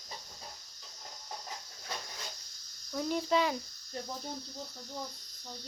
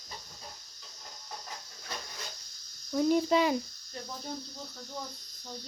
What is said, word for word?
منیر بن.